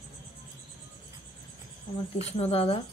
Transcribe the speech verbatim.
আমার কৃষ্ণ দাদা।